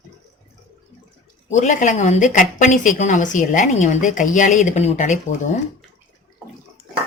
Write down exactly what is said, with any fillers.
உருளைக்கிழங்கு வந்து கட் பண்ணி சேர்க்கணும்னு அவசியம் இல்லை, நீங்கள் வந்து கையாலே இது பண்ணி விட்டாலே போதும்.